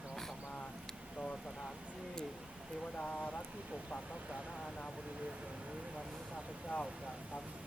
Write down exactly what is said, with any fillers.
ขอขมาต่อสถานที่เทวดารักที่ปกปักรักษาอาณาบริเวณแห่งนี้วันนี้ข้าพเจ้าจะทำ